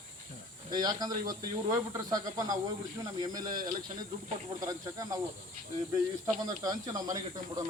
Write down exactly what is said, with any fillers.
ಯಾಕಂದ್ರೆ ಇವತ್ತು ಇವ್ರು ಹೋಗ್ಬಿಟ್ರೆ ಸಾಕಪ್ಪ ನಾವು ಹೋಗ್ಬಿಡ್ತೀವಿ, ನಮ್ಗೆ ಎಮ್ ಎಲ್ ಎ ಎಲೆಕ್ಷನ್ಗೆ ದುಡ್ಡು ಕೊಟ್ಟು ಬಿಡ್ತಾರೆ ಅಂಚಕ ನಾವು ಇಷ್ಟ ಬಂದಷ್ಟು ಹಂಚಿ ನಾವು ಮನೆಗೆ ಇಟ್ಕೊಂಡ್ಬಿಡೋಣ